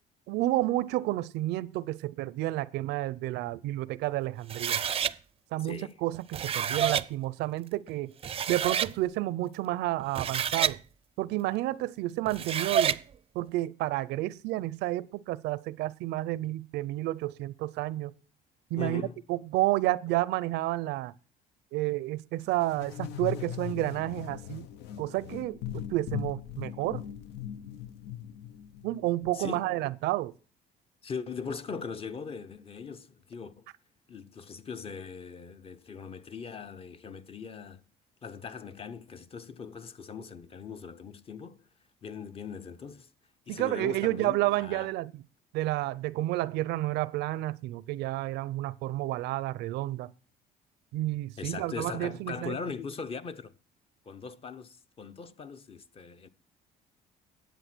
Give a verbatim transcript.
Hubo mucho conocimiento que se perdió en la quema de, de la Biblioteca de Alejandría. O sea, muchas Sí, cosas que se perdieron lastimosamente que de pronto estuviésemos mucho más a- a avanzados. Porque imagínate si hubiese mantenido, el- porque para Grecia en esa época, o sea, hace casi más de, mil, de mil ochocientos años, ujú, imagínate cómo, cómo ya, ya manejaban la, eh, es- esa, esas tuercas, esos engranajes así, cosa que estuviésemos mejor un- o un poco más sí. adelantados. Sí, de por sí con lo que nos llegó de, de- de ellos, digo, l- los principios de, de trigonometría, de geometría, las ventajas mecánicas y todo ese tipo de cosas que usamos en mecanismos durante mucho tiempo, vienen, vienen desde entonces. Y Sí, se lo claro, e- debemos ellos ya también hablaban ya de a... la, de la, de cómo la Tierra no era plana, sino que ya era una forma ovalada, redonda. Y sí, Exacto, hablaban hasta de eso ca- en esa calcularon época. incluso el diámetro con dos palos, con dos palos este,